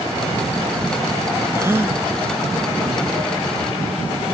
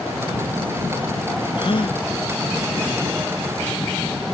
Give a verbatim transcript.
(no speech)